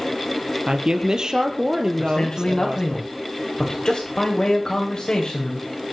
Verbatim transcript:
I give Miss Sharp warning, though. Essentially nothing. But just by way of conversation,